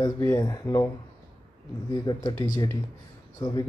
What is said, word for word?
as we know we got the T J T, so we